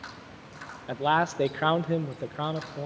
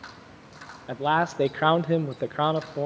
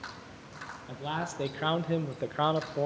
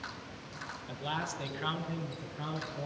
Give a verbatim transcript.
At last they crowned him with the crown of thorns